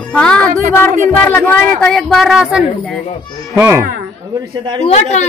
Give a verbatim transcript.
हाँ दो बार तीन बार लगवाए तो एक बार राशन मिला है। हाँ